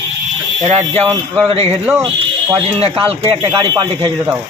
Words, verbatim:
এরা যেমন করে রেখে দিল কদিন কালকে একটা গাড়ি পাল্টে খেয়ে দিল তাও